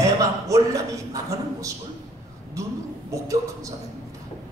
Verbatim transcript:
대만 월남이 나가는 모습을 눈으로 목격한 사람입니다.